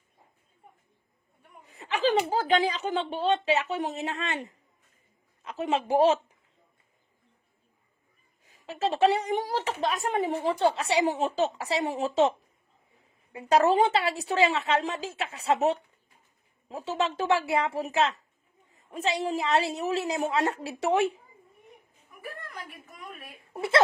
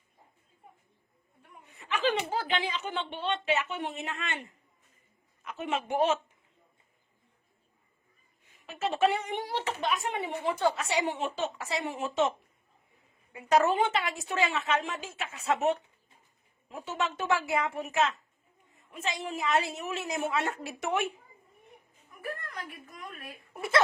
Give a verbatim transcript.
Ako magbuot, gani ako magbuot, kaya ako mong inahan. Ako magbuot. Pagka ba kanang imong utok ba asa man imong utok? Asa imong utok? Asa imong utok? Pagtarungon ta kag istorya nga kalma di ka kasabot. Mutubag-tubag gihapon ka. Unsa ingon ni Alin, iuli na imong anak didto oy. Ang gana magid kung uli.